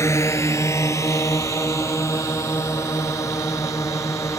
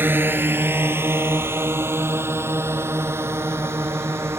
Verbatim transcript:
(no speech)